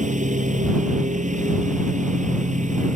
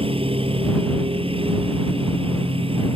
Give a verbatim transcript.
(no speech)